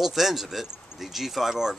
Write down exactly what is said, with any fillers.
both ends of it, the G five R